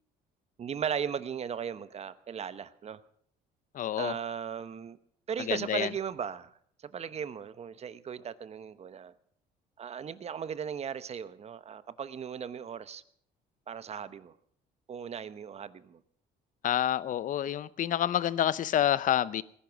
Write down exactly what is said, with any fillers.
Hindi malayong maging ano kayo magkakilala 'no? Oo. Um, pero ikaw sa Maganda palagay 'yan. mo ba, sa palagay mo kung sa ikaw yung tatanungin ko na, ah, ano yung pinakamagandang nangyari sa'yo 'no, ah, kapag inuuna mo yung oras para sa hobby mo? Uunahin mo yung hobby mo? Ah, oo yung pinakamaganda kasi sa hobby